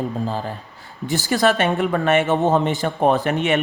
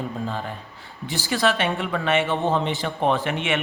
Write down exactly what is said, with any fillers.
बना रहा है, जिसके साथ एंगल बनाएगा वो हमेशा कॉस, यानी ये